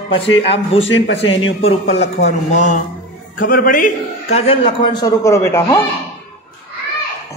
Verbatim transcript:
પછી આમ ભૂસીને પછી એની ઉપર ઉપર લખવાનું મ. ખબર પડી? કાજલ લખવાનું શરૂ કરો બેટા. હો